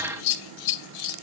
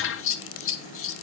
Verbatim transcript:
(no speech)